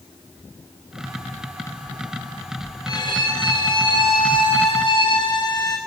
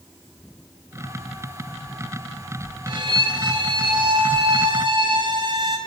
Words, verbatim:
(no speech)